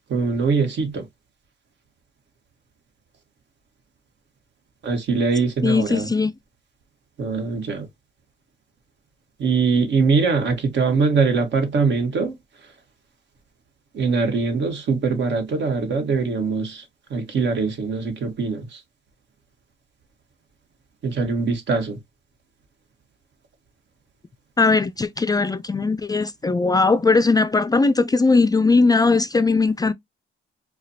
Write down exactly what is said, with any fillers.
con un noviecito, así le dicen Sí, sí, ahora. sí. Ah, ya. Y, y mira, aquí te va a mandar el apartamento en arriendo, súper barato, la verdad, deberíamos alquilar ese, no sé qué opinas. Echarle un vistazo. A ver, yo quiero ver lo que me enviaste. Wow, pero es un apartamento que es muy iluminado. Es que a mí me encanta